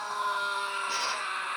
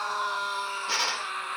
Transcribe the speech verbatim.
(no speech)